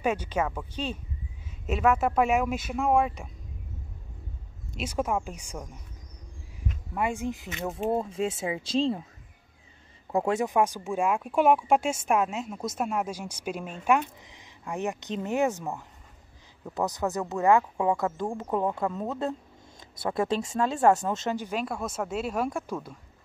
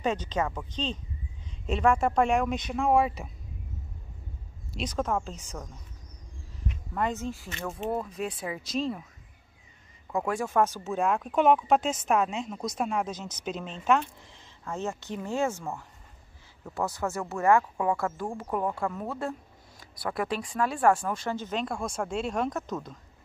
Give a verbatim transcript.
pé de quiabo aqui, ele vai atrapalhar eu mexer na horta. Isso que eu tava pensando. Mas enfim, eu vou ver certinho. Qualquer coisa eu faço o buraco e coloco pra testar, né? Não custa nada a gente experimentar. Aí aqui mesmo, ó, eu posso fazer o buraco, coloco adubo, coloco a muda. Só que eu tenho que sinalizar, senão o Xande vem com a roçadeira e arranca tudo.